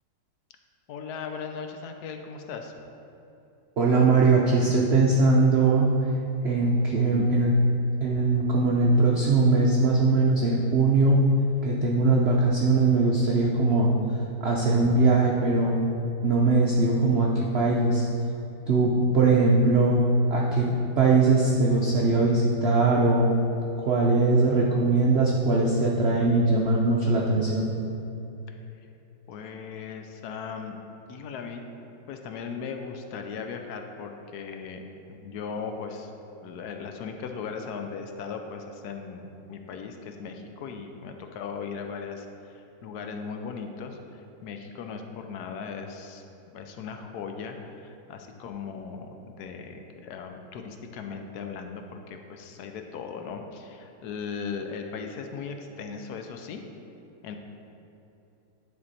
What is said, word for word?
Hola, buenas noches Ángel, ¿cómo estás? Hola Mario, aquí estoy pensando en que en el, en- como en el próximo mes, más o menos en junio, que tengo unas vacaciones, me gustaría como hacer un viaje, pero no me decido como a qué país. Tú, por ejemplo, ¿a qué países te gustaría visitar o cuáles recomiendas o cuáles te atraen y llaman mucho la atención? Pues, am, híjole, a mí, pues también me gustaría viajar porque yo, pues, la- las únicas lugares a donde he estado, pues, es en mi país, que es México, y me ha tocado ir a varios lugares muy bonitos. México no es por nada, es, es una joya, así como de, am, turísticamente hablando, porque, pues, hay de todo, ¿no? El, el país es muy extenso, eso sí.